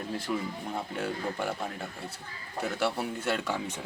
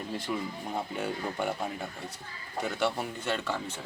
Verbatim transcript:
मिसळून मग आपल्या रोपाला पाणी टाकायचं. तर आता फंगीसाईड कामी